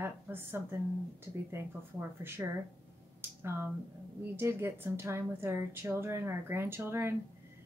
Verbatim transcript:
That was something to be thankful for, for sure. Um, we did get some time with our children, our grandchildren,